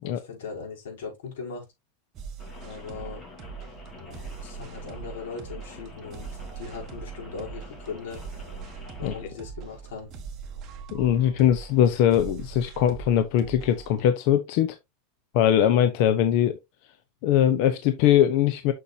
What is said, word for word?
Ich Ja. finde, der hat eigentlich seinen Job gut gemacht. Aber es haben halt andere Leute entschieden und die hatten bestimmt auch ihre Gründe, warum die das gemacht haben. Und wie findest du, dass er sich kom- von der Politik jetzt komplett zurückzieht? Weil er meinte ja, wenn die ähm, F D P nicht mehr